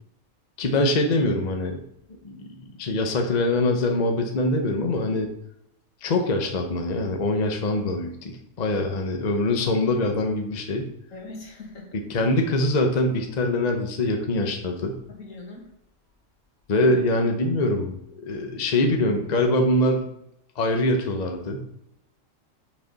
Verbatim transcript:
Ki ben şey demiyorum hani şey yasak verilemezler muhabbetinden demiyorum ama hani çok yaşlı adamlar yani on yaş falan da büyük değil. Baya hani ömrünün sonunda bir adam gibi bir şey. Evet. E, Kendi kızı zaten Bihter'le neredeyse yakın yaşlardı. Tabii canım. Ve yani bilmiyorum e, şeyi biliyorum galiba bunlar ayrı yatıyorlardı.